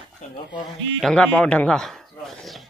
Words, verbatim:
ढंगा पाओ ढंगा।